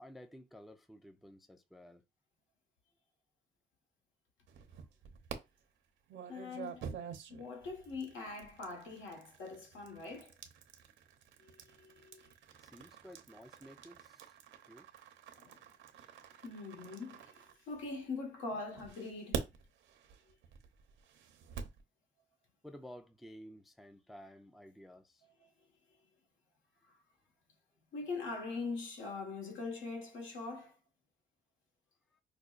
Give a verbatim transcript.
And I think colorful ribbons as well. Water drop And faster. what if we add party hats? That is fun, right? Seems quite noisemakers too. Mm-hmm. Okay, good call. Agreed. What about games and time ideas? We can arrange uh, musical chairs for sure.